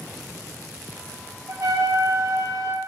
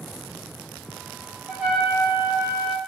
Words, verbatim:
(no speech)